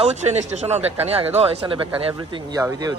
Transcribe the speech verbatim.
I would train station on Beccani, I go, I send a Beccani, everything, yeah, we do.